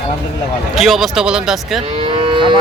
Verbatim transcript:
আলহামদুলিল্লাহ ভালো। কি অবস্থা বলেন তো আজকে?